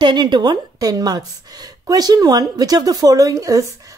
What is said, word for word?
ten into one, ten marks. Question one, which of the following is